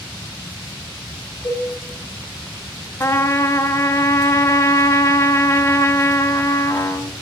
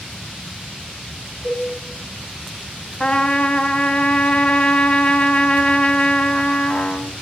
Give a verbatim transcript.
(no speech)